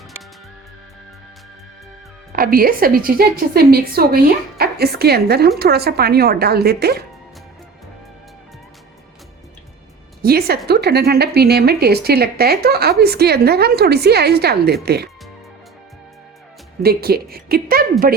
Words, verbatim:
अब ये सभी चीज़ें अच्छे से मिक्स हो गई हैं। अब इसके अंदर हम थोड़ा सा पानी और डाल देते। ये सत्तू ठंडा ठंडा पीने में टेस्टी लगता है, तो अब इसके अंदर हम थोड़ी सी आइस डाल देते हैं। देखिए कितना बढ़िया